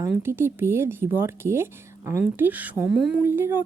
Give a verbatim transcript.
আংটিটি পেয়ে ধীবরকে আংটির সমমূল্যের